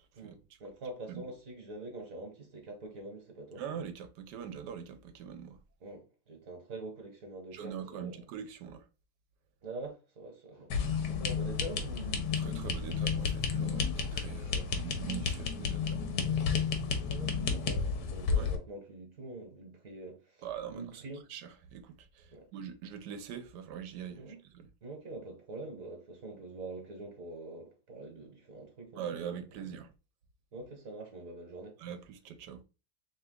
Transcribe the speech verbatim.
Hmm. Après, un passe-temps aussi que j'avais quand j'étais vraiment petit, c'était les cartes Pokémon, je sais pas toi. Ah, les cartes Pokémon, j'adore les cartes Pokémon, moi. Hmm. J'étais un très gros collectionneur de J'en ai cartes. encore une euh. petite collection là. Ah ouais, ça va, ça va. Ça va en bon état ou... Très très bon état, moi j'ai toujours été très euh, vicieux des Ouais, états. maintenant tu dis tout, hein, vu le prix. euh, Ah non, Vu le maintenant c'est très prix. cher. Écoute, Ouais. moi je, je vais te laisser, va falloir que j'y aille, je suis désolé. Hmm. Ok, bah, pas de problème. Bah, de toute façon, on peut se voir à l'occasion pour, euh, pour parler de différents trucs, hein. Allez, avec plaisir. Ok, ça marche, bon, bah, bonne journée. Allez, à plus, ciao ciao.